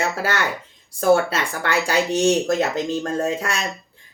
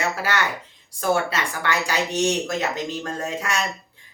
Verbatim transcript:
แล้วก็ได้โสดน่ะสบายใจดีก็อย่าไปมีมันเลยถ้า